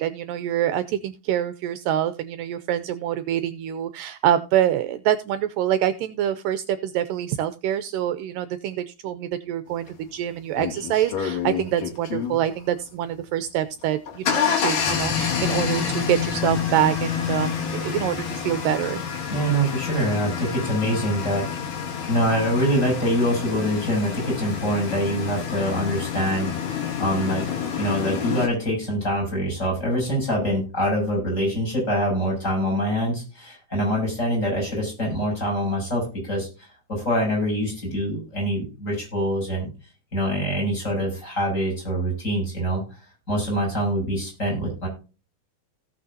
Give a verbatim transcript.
and you know you're uh, taking care of yourself, and you know your friends are motivating you. Uh, but that's wonderful. Like I think the first step is definitely self-care. So you know the thing that you told me, that you're going to the gym and you And you exercise, I think starting that's wonderful. fifty-two? I think that's one of the first steps that you need to take, you know, in order to get yourself back, and um, i- in order to feel better. Yeah, no, for sure. I think it's amazing that, you know, I I really like that you also go to the gym. I think it's important that you have to understand, um, like, you know, like you gotta take some time for yourself. Ever since I've been out of a relationship, I have more time on my hands, and I'm understanding that I should have spent more time on myself because before I never used to do any rituals and, you know, a- any sort of habits or routines, you know. Most of my time would be spent with my